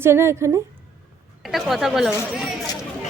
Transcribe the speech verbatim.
চেনা এখানে একটা কথা বলো